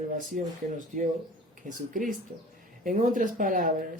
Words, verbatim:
salvación que nos dio Jesucristo. En otras palabras,